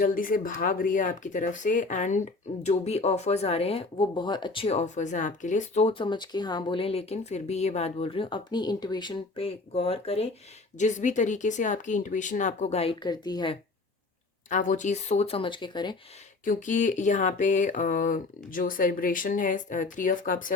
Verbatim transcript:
जल्दी से भाग रही है आपकी तरफ से, एंड जो भी ऑफ़र्स आ रहे हैं वो बहुत अच्छे ऑफ़र्स हैं आपके लिए। सोच समझ के हाँ बोलें, लेकिन फिर भी ये बात बोल रही हूँ, अपनी इंट्यूशन पे गौर करें। जिस भी तरीके से आपकी इंट्यूशन आपको गाइड करती है आप वो चीज़ सोच समझ के करें, क्योंकि यहाँ पे जो सेलिब्रेशन है थ्री ऑफ कप्स